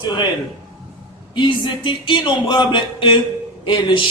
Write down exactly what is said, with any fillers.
sur elle. Ils étaient innombrables, eux, et les